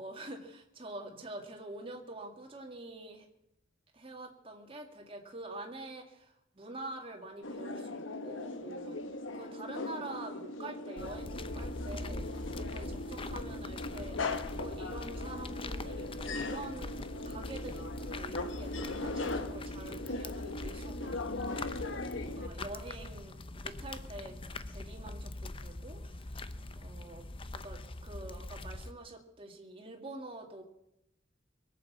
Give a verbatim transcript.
저, 제가 계속 오 년 동안 꾸준히 해왔던 게 되게 그 안에 문화를 많이 배울 수 있고, 다른 나라 못 갈 때, 여행 못 갈 때 접촉하면 이렇게 뭐 이런 사람들이 이런 가게들이 있고 이렇게 잘 기억이 있었고, 여행 못할 때 대리만족도 되고, 어, 그러니까 그 아까 말씀하셨듯이 일본어도